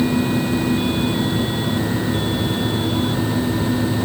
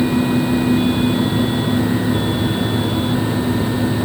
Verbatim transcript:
(no speech)